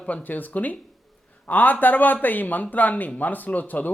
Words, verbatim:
పని చేసుకుని ఆ తర్వాత ఈ మంత్రాన్ని మనసులో చదువు